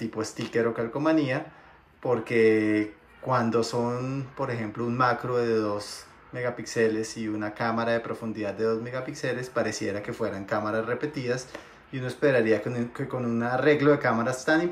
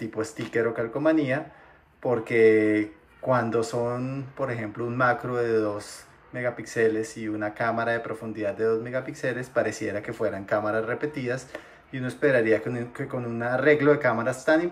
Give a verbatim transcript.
tipo sticker o calcomanía, porque cuando son, por ejemplo, un macro de dos megapíxeles y una cámara de profundidad de dos megapíxeles, pareciera que fueran cámaras repetidas, y uno esperaría que con un arreglo de cámaras tan